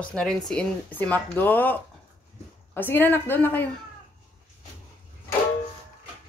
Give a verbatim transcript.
Tapos na rin si, in, si Macdo. O sige na, nak, doon na kayo.